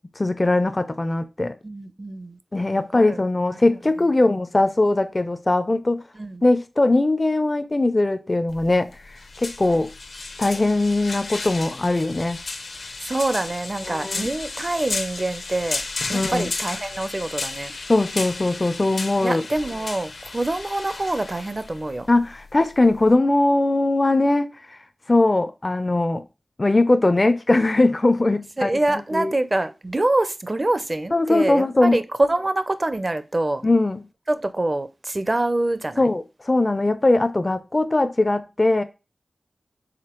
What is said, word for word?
続けられなかったかなって。うんうん、ね、やっぱりその接客業もさそうだけどさ、本当ね、人人間を相手にするっていうのがね結構大変なこともあるよね。そうだね、なんか対人間ってやっぱり大変なお仕事だね。うん、そうそうそうそうそう思う。いやでも子供の方が大変だと思うよ。あ、確かに子供はね、そうあの、まあ、言うことね聞かない子もいっぱいいや、なんていうか両ご両親ってやっぱり子供のことになると、うん、ちょっとこう違うじゃない。そう、そうなの。やっぱりあと学校とは違って